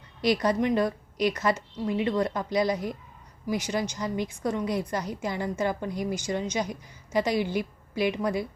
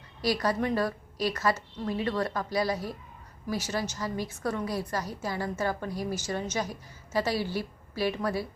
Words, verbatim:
एखाद मिनिट एखाद मिनिटभर आपल्याला हे मिश्रण छान मिक्स करून घ्यायचं आहे. त्यानंतर आपण हे मिश्रण जे आहे ते आता इडली प्लेटमध्ये